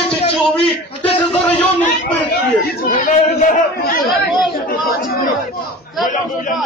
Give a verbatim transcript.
чоловік, ти це за районний спискуєш.